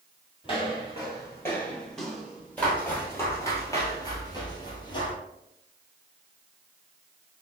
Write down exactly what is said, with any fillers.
(no speech)